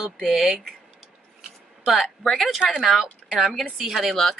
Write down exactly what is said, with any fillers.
big, but we're gonna try them out and I'm gonna see how they look.